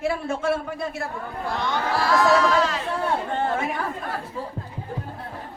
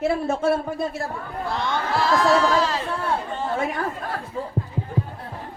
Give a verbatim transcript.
Kira mendokol yang panggil kita. Kesal banget kesal. Kalau ini ah, Bu.